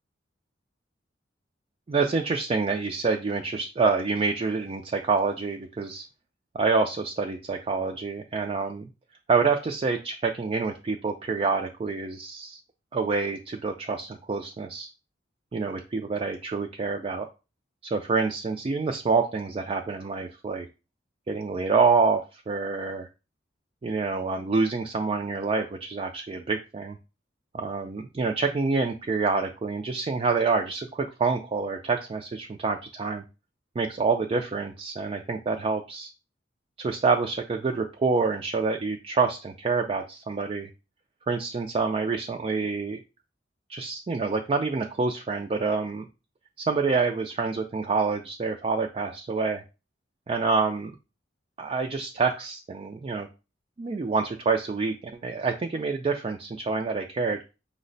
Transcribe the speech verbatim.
That's interesting that you said you interest uh, you majored in psychology because I also studied psychology, and um, I would have to say checking in with people periodically is a way to build trust and closeness, you know, with people that I truly care about. So, for instance, even the small things that happen in life, like getting laid off or you know, um, losing someone in your life, which is actually a big thing. Um, you know, checking in periodically and just seeing how they are. Just a quick phone call or a text message from time to time makes all the difference. And I think that helps to establish like a good rapport and show that you trust and care about somebody. For instance, um, I recently just, you know, like not even a close friend, but um, somebody I was friends with in college, their father passed away. And um, I just text and, you know, maybe once or twice a week, and I I think it made a difference in showing that I cared.